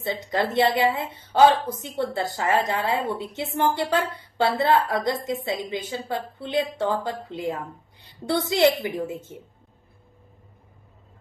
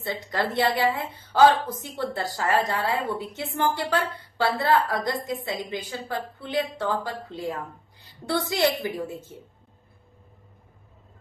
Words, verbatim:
Set कर दिया गया है और उसी को दर्शाया जा रहा है, वो भी किस मौके पर, पंद्रह अगस्त के सेलिब्रेशन पर खुले तौर पर खुलेआम। दूसरी एक वीडियो देखिए।